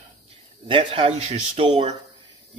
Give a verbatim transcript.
That's how you should store